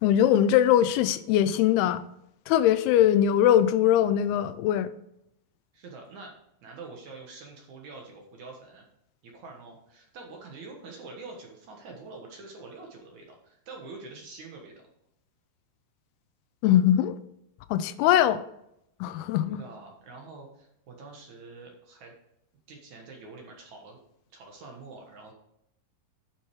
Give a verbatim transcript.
我觉得我们这肉是也腥的，特别是牛肉、猪肉那个味儿。是的，那难道我需要用生抽、料酒、胡椒粉一块儿弄？但我感觉有可能是我料酒放太多了，我吃的是我料酒的味道，但我又觉得是腥的味道。嗯哼，好奇怪哦。对的，然后我当时还之前在油里面炒了炒了蒜末，然后